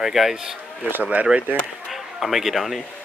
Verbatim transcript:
Alright guys, there's a ladder right there. I'm gonna get on it